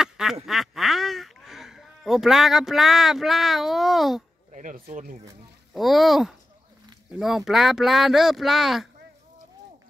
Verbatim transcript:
โอ้ปลาครับปลาปลาโอ้ไอ้นั่นโซนหนูเหมือนโอ้น้องปลาปลาเด้อปลา